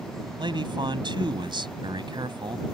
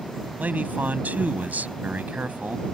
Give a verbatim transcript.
Lady Fawn, too, was very careful